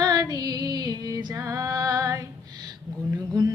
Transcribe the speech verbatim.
দিয়ে যায়। গুনগুন